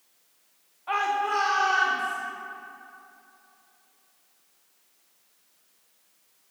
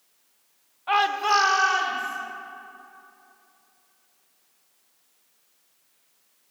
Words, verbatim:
(no speech)